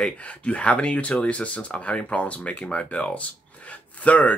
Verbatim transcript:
Hey, do you have any utility assistance? I'm having problems making my bills. Third,